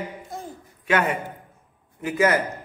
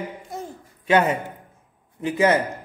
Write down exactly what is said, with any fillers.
क्या है? ये क्या है?